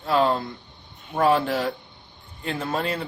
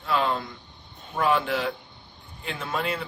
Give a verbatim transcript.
um, Ronda in the Money in the